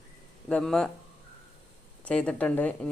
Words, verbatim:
ദമ്മ് ചെയ്തിട്ടുണ്ട്. ഇനി